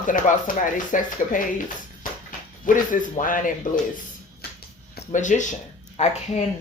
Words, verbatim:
Something about somebody's sexcapades. What is this wine and bliss? Magician. I cannot